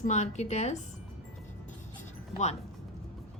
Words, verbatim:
mark it as one.